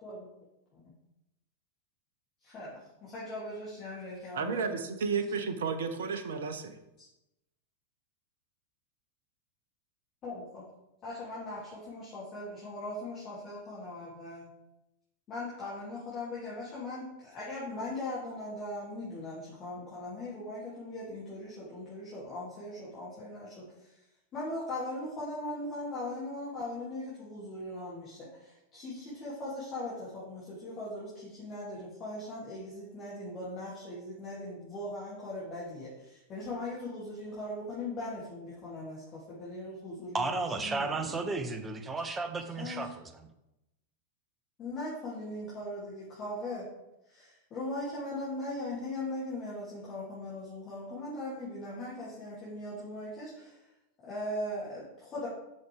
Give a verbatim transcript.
درست. خیلی خوب. میخوای جابجاش نمیره که امیرعلی سیت یک بشین، تارگت خودش ملسه. خب بچه من نقشاتون رو شافل شماراتون رو شافل کنم. من قانون خودم بگم بچه من اگر من گردانندم میدونم چی کار میکنم. هی رو بایدتون بیاد اینطوری شد اونطوری شد آنفیر شد آنفیر نشد. من به قوانین خودم ران میکنم. قوانین من قوانینیه که تو حضوری ران میشه. کیکی توی فاز شب اتفاق میفته، توی فاز روز کیکی نداریم. خواهشاً اگزییت ندین، با نقش اگزییت ندین، واقعا کار بدیه. یعنی شما اگه تو حضوری این کارو بکنین بنتون میکنن از کافه پلیر حضوری. آره آقا شهروند ساده اگزییت بدی که ما شب بتونیم شات بزنیم. نکنین این کارو دیگه. کاوه رومایی که منم نیاین هی هم نگین مهراز این کارو کن مهراز اون کارو کن. من دارم میبینم هر کسی هم که میاد رومایکش خود